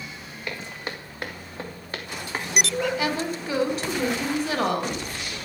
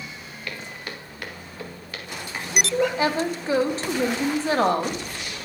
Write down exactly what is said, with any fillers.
Did you ever go to Lincoln's at all?